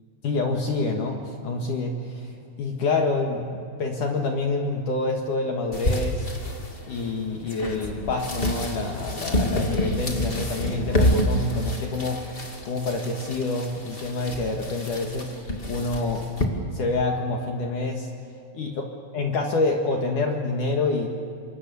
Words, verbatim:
Sí, aún sigue, ¿no? Aún sigue. Y claro, pensando también en todo esto de la madurez y, y del paso, ¿no? a la, a la, a la independencia, ¿no? También el tema económico, no sé cómo, cómo para ti ha sido el tema de que de repente a veces uno se vea como a fin de mes y o- en caso de o tener dinero y